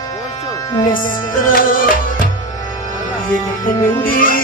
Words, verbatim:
বলছো